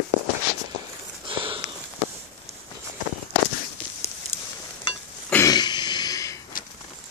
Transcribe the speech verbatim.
(no speech)